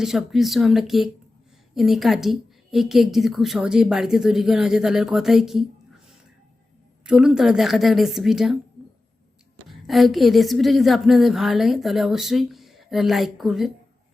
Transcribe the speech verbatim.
সব কিছু সময় আমরা কেক এনে কাটি। এই কেক যদি খুব সহজেই বাড়িতে তৈরি করা যায় তাহলে কথাই কি। চলুন তাহলে দেখা যাক রেসিপিটা। এই রেসিপিটা যদি আপনাদের ভালো লাগে তাহলে অবশ্যই লাইক করবেন।